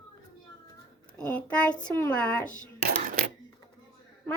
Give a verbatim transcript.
E, Dys'ım var.